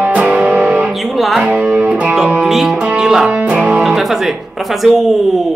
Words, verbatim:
e o Lá, Dó, Mi e Lá. Então tu vai fazer, para fazer o